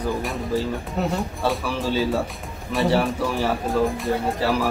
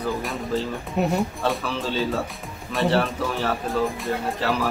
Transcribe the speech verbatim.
लोग हैं दुबई में। अल्हम्दुलिल्लाह मैं जानता हूँ यहाँ के लोग जो है ना क्या